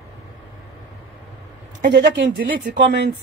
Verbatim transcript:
ẹ jẹ́ jẹ́ kí n delete comment